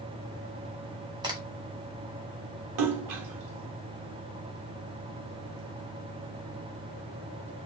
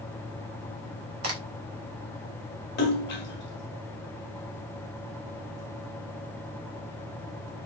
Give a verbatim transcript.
(no speech)